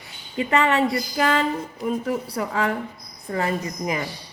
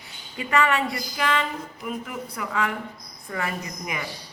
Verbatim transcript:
Kita lanjutkan untuk soal selanjutnya.